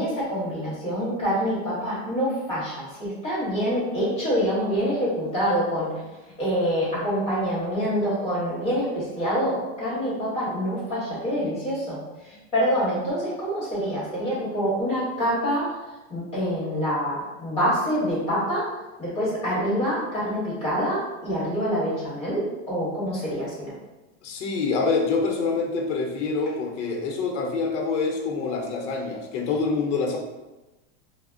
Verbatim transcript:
Esa combinación carne y papa no falla. Si está bien hecho, digamos, bien ejecutado, con eh, acompañamientos, con bien especiado, carne y papa no falla. ¡Qué delicioso! Perdón, entonces, ¿cómo sería? Sería tipo una capa en la base de papa, después arriba carne picada y arriba la bechamel, ¿o cómo sería, Simón? Sí, a ver, yo personalmente prefiero, porque eso al fin y al cabo es como las lasañas, que todo el mundo las